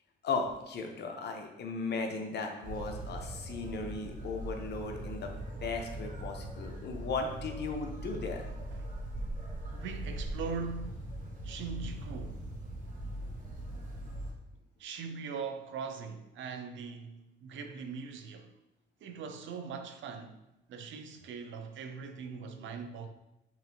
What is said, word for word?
Oh, Kyoto. I imagine that was a scenery overload in the best way possible. What did you do there? We explored Shinjuku, Shibuya Crossing, and the Ghibli Museum. It was so much fun. The sheer scale of everything was mind boggling.